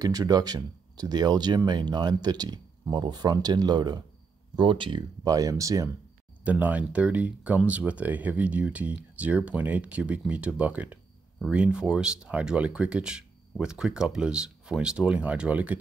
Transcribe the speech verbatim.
Introduction to the L G M A nine thirty model front-end loader, brought to you by M C M. The nine thirty comes with a heavy-duty zero point eight cubic meter bucket, reinforced hydraulic quickage with quick couplers for installing hydraulic